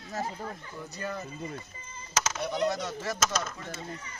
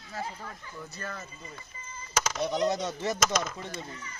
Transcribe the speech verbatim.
না ছোট জিয়া হিন্দু বেশি ভালো ভাই দাও দুই হাত দাও আর পড়ে যাবি